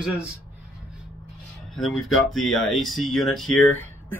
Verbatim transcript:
And then we've got the uh, A C unit here.